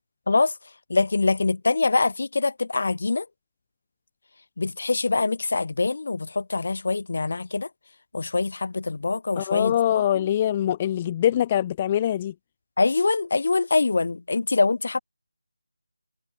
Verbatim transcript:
خلاص. لكن لكن التانية بقى في كده بتبقى عجينة، بتتحشي بقى ميكس اجبان، وبتحطي عليها شوية نعناع كده، وشوية حبة الباقة، وشوية اه، زبرة. اللي هي الم... اللي جدتنا كانت بتعملها دي. ايوه ايوه ايوه، انت لو انت